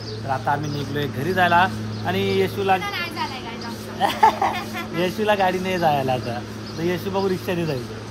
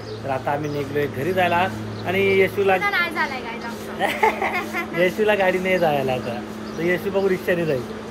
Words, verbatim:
तर आता आम्ही निघलोय घरी जायला आणि येशूला येशूला गाडी नाही जायला आता, तर येशू बघू रिक्षाने जाईल.